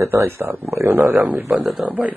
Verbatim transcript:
Ito ay start mo. Yun na gamit banda ito.